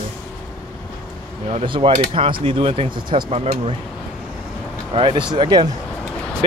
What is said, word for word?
You know, this is why they're constantly doing things to test my memory. All right, this is, again,